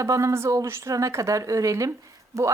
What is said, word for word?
Tabanımızı oluşturana kadar örelim. Bu